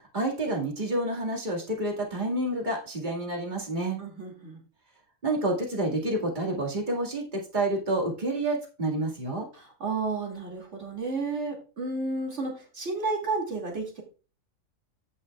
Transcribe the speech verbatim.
相手が日常の話をしてくれたタイミングが自然になりますね。うんうんうん。何かお手伝いできることあれば教えてほしいって伝えると受け入れやすくなりますよ。ああ、なるほどね。うーん、その信頼関係ができて